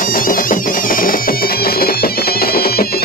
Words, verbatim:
(no speech)